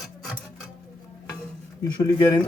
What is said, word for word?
usually get in